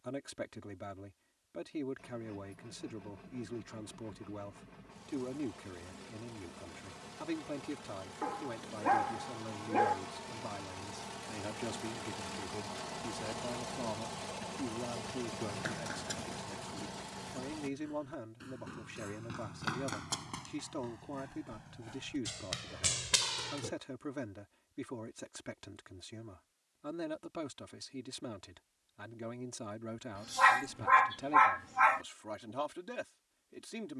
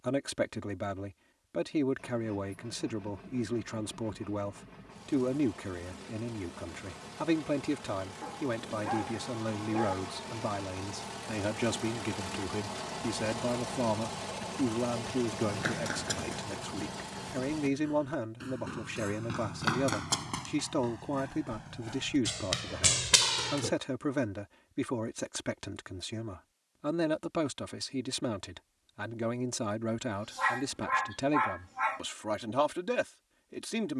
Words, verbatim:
unexpectedly badly, but he would carry away considerable, easily transported wealth to a new career in a new country. Having plenty of time, he went by devious and lonely roads and by-lanes. They had just been given to him, he said, by the farmer whose land he was going to excavate next week. Carrying these in one hand and the bottle of sherry and a glass in the other, she stole quietly back to the disused part of the house and set her provender before its expectant consumer. And then at the post office he dismounted, and going inside wrote out and dispatched a telegram. I was frightened half to death. It seemed to me